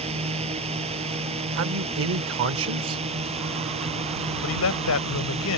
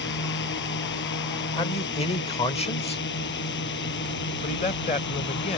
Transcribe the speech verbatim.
Have you any conscience? But he left that room again.